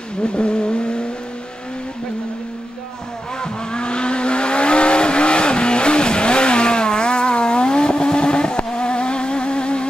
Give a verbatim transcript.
(no speech)